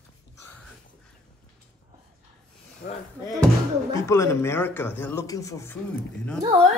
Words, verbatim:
People in America, they're looking for food, you know? No.